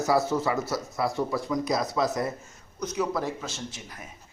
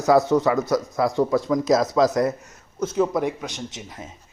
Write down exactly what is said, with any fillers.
सात सौ साढ़े सात सौ पचपन के आसपास है, उसके ऊपर एक प्रश्न चिन्ह है।